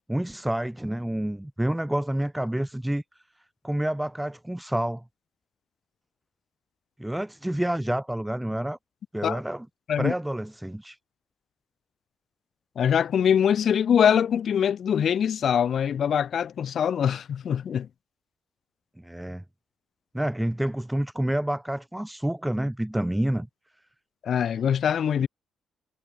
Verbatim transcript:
um insight, né? Um, veio um negócio na minha cabeça de comer abacate com sal. Eu, antes de viajar para lugar nenhum, eu era, eu Tá? era Pra mim. pré-adolescente. Eu já comi muito siriguela com pimenta do reino e sal, mas abacate com sal não. É, né? Que a gente tem o costume de comer abacate com açúcar, né? Vitamina. Ah, eu gostava muito